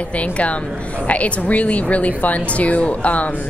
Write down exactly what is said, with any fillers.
I think um, it's really, really fun to um,